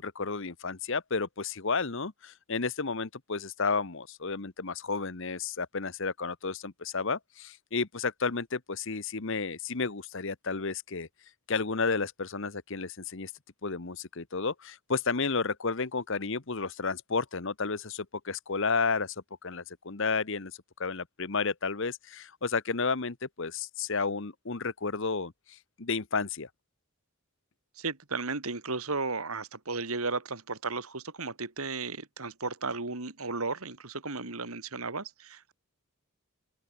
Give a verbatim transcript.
recuerdo de infancia, pero, pues, igual, ¿no? En este momento, pues, estábamos obviamente más jóvenes, apenas era cuando todo esto empezaba. Y, pues, actualmente, pues sí sí me sí me gustaría tal vez que que alguna de las personas a quien les enseñé este tipo de música y todo, pues, también lo recuerden con cariño, pues, los transporte, ¿no? Tal vez a su época escolar, a su época en la secundaria, en su época en la primaria, tal vez. O sea, que nuevamente, pues, sea un un recuerdo de infancia. Sí, totalmente, incluso hasta poder llegar a transportarlos justo como a ti te transporta algún olor, incluso como me lo mencionabas.